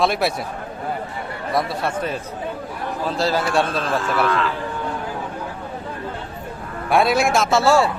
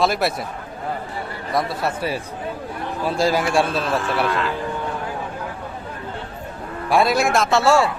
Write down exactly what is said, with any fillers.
ভালোই পাইছেন, দাম তো সাশ্রয় হয়েছে। পঞ্চাশ ভাঙে দারুণ দারুণ বাচ্চা কালেকশন। বাইরে এগুলো কি দাঁতালো?